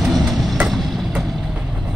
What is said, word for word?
(no speech)